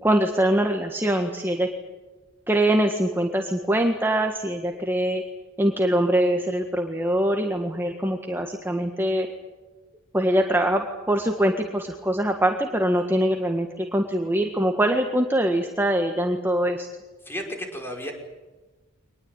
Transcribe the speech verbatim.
cuando está en una relación, si ella cree en el cincuenta cincuenta, si ella cree en que el hombre debe ser el proveedor y la mujer como que básicamente, pues ella trabaja por su cuenta y por sus cosas aparte, pero no tiene realmente que contribuir, como cuál es el punto de vista de ella en todo esto. Fíjate que todavía